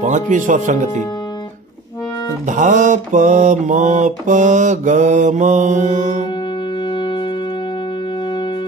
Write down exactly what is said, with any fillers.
पांचवी स्वर संगति धा प म प ग म।